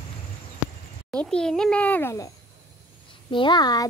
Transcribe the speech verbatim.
මේ තියෙන්නේ මෑවැල. මේවා